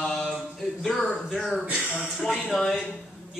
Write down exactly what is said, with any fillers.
Uh, there, there are twenty-nine